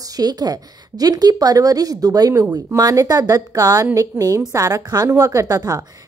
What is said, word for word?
शेख है जिनकी परवरिश दुबई में हुई। मान्यता दत्त का निकनेम सारा खान हुआ करता था।